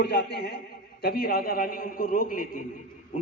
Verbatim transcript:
जाते हैं तभी राधा रानी उनको रोक लेती हैं।